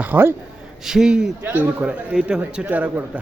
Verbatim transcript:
হয় সেই তৈরি করা। এইটা হচ্ছে টেরাকোটা।